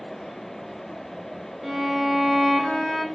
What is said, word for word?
(no speech)